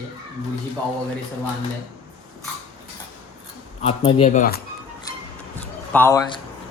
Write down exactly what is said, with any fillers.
भुर्जी पाव वगैरे सर्व आणलंय. आतमध्ये आहे बघा, पाव आहे,